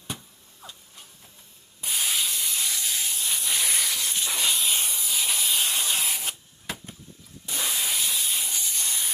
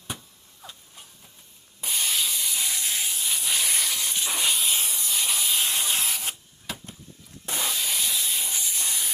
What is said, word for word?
(no speech)